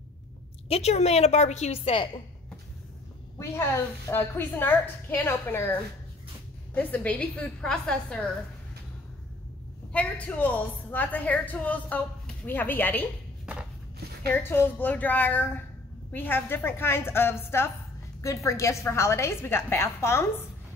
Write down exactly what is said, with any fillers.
Get your man a barbecue set. We have a Cuisinart can opener. This is a baby food processor. Hair tools, lots of hair tools. Oh, we have a Yeti. Hair tools, blow dryer. We have different kinds of stuff. Good for gifts for holidays. We got bath bombs.